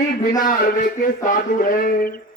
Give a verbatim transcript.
बिना अरवे के साधु है।